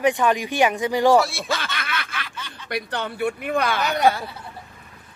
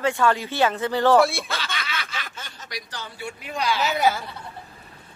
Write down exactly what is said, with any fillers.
เป็นชอลีเพียงใช่ไหมลูกเป็นจอมยุทธนี่หว่า